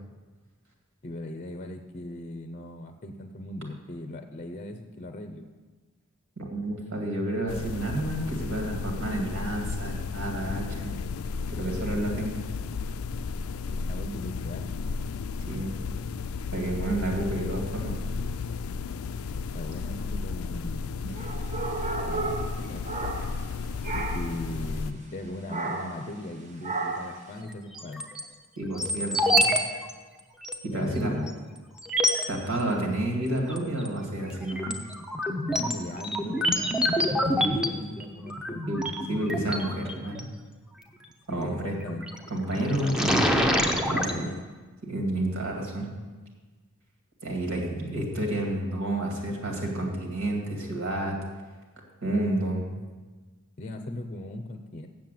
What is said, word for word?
Sí, pero la idea igual es que no afecte a todo el mundo, porque la, la idea de eso es que lo arregle. Padre, yo creo que hacer un arma que se pueda transformar en lanza, espada, hacha, pero que solo la tenga. A ver, publicidad. Sí, para que muevan la boca y todo. Está bueno. Y sea como una, una materia que un día se le pan y se hace espada. Y como si algo así. Y para decir la, la espada va a tener vida propia o va a ser así nomás. Sí, porque esa mujer, ¿no? O hombre, compañero. Sí, tiene toda la razón. Ahí la historia no va a ser, va a ser continente, ciudad, mundo. Querían hacerlo como un continente.